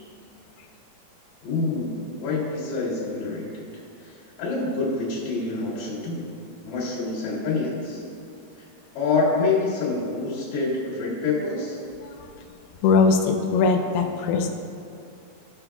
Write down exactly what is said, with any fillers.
Ooh, white pizza is underrated. I love a good vegetarian option too. Mushrooms and onions. Or maybe some roasted red peppers. Roasted red peppers